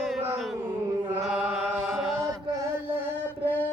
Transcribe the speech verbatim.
Ganga